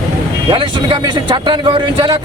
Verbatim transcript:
election commission చట్టాన్ని గౌరవించాలా,